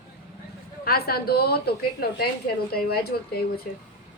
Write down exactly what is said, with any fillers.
આ સાંધો તો કેટલો ટાઈમ થયાનો તો આવ્યો આજ વખતે આવ્યો છે